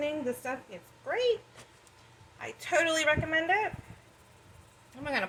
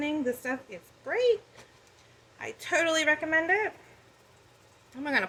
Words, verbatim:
The stuff is great. I totally recommend it. I'm going to